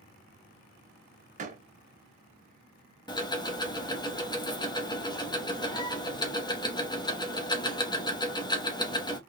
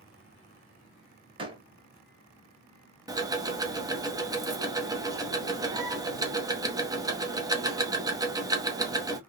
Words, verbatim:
(no speech)